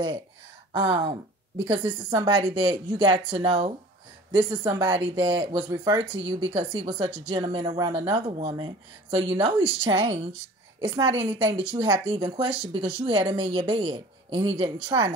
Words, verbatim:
that um, because this is somebody that you got to know. This is somebody that was referred to you because he was such a gentleman around another woman. So you know he's changed. It's not anything that you have to even question because you had him in your bed and he didn't try nothing.